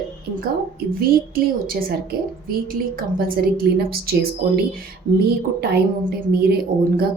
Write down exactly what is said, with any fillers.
ఇంకా వీక్లీ వచ్చేసరికి weekly compulsory cleanups చేసుకోండి. మీకు టైం ఉంటే మీరే ఓన్గా